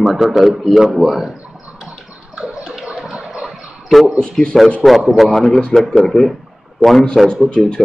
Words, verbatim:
matter type किया हुआ है तो उसकी साइज को आपको बढ़ाने के लिए सिलेक्ट करके पॉइंट साइज को चेंज कर